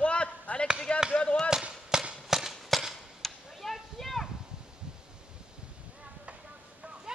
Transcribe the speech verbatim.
Droite, Alex, fais gaffe, de la droite.